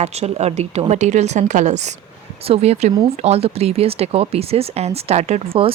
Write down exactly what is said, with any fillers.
natural earthy tone materials and colors. So we have removed all the previous decor pieces and started first